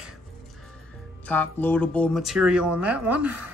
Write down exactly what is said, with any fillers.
Top loadable material on that one.